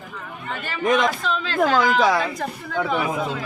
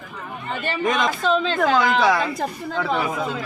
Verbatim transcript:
అదే సోమే సార్ చెప్తున్నాను